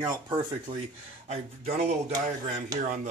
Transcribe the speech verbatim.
out perfectly. I've done a little diagram here on the